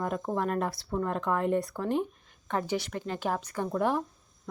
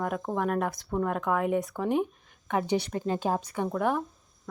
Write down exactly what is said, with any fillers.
వరకు one and half spoon వరకు oil వేసుకొని కట్ చేసి పెట్టిన క్యాప్సికమ్ కూడా